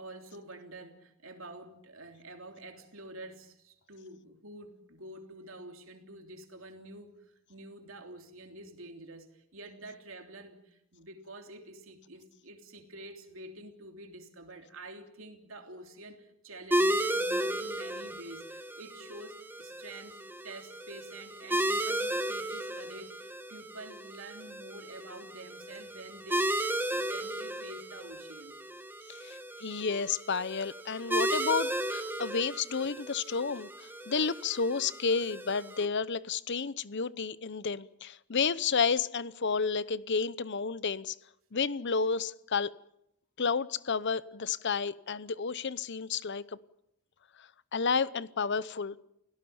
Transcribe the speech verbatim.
also wonder about uh, about explorers to who go to the ocean to discover new new the ocean is dangerous, yet the traveler, because it is sec- is- its secrets waiting to be discovered. I think the ocean challenges human in many ways. It shows strength, tests patience, and even it teaches courage. People learn more about themselves when they when they face the ocean. Yes, Payal. And what about uh, waves during the storm? They look so scary, but there are like a strange beauty in them. Waves rise and fall like a gained mountains. Wind blows, col- clouds cover the sky, and the ocean seems like a alive and powerful.